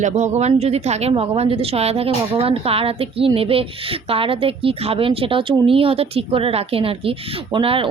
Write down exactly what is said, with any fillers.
ভগবান যদি থাকে, ভগবান যদি সহায় থাকে, ভগবান কার হাতে কী নেবে, কার হাতে কী খাবেন সেটা হচ্ছে উনিই হয়তো ঠিক করে রাখেন আর কি। ওনার